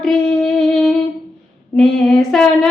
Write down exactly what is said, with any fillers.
நேசன